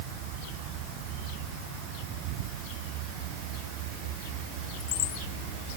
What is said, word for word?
(no speech)